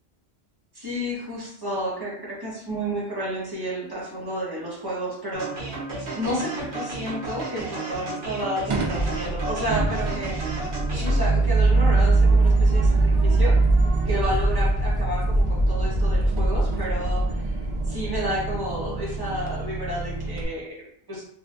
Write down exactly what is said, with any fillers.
Sí, justo, que creo que es muy, muy cruel en sí el trasfondo de los juegos, pero no sé por qué siento que el protagonista va desapareciendo. O sea, pero que, o sea, que de alguna manera hace como una especie de sacrificio que va a lograr acabar como con todo esto de los juegos, pero sí me da como esa vibra de que, pues,